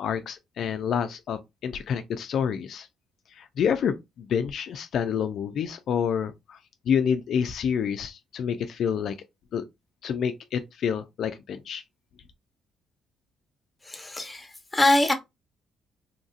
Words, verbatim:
arcs and lots of interconnected stories. Do you ever binge standalone movies, or do you need a series to make it feel like to make it feel like a binge? I